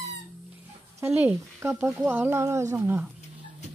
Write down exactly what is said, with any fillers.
这里搞不过了那种啊。